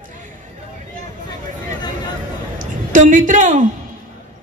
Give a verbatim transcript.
तो मित्रों